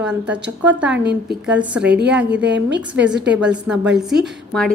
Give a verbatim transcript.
ಅಂತ ಚಕ್ಕೋತ ಹಣ್ಣಿನ pickles ready ಆಗಿದೆ. ಮಿಕ್ಸ್ ವೆಜಿಟೇಬಲ್ಸ್ನ ಬಳಸಿ ಮಾಡಿ